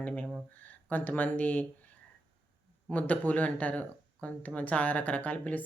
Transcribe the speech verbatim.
అండి మేము. కొంతమంది ముద్దపూలు అంటారు. కొంతమంది చాలా రకరకాలు పిలుస్తారు.